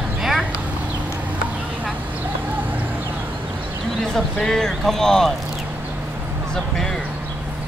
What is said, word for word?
Bear? Really have to. Dude, it's a bear. Come on. It's a bear.